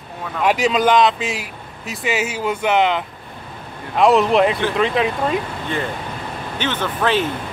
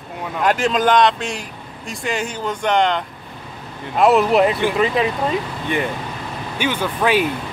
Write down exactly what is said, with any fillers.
I did my live feed. He said he was, uh, I was what, actually three thirty-three? Yeah. He was afraid.